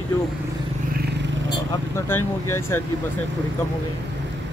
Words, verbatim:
जो अब इतना टाइम हो गया है, शायद ये बसें थोड़ी कम हो गई हैं।